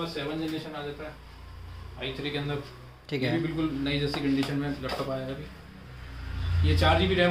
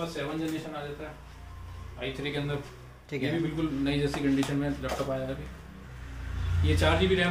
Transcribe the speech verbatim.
Seven generation आ जाता है I three के अंदर, ठीक है, बिल्कुल नई जैसी कंडीशन में लैपटॉप आया है अभी। ये चार जी बी रैम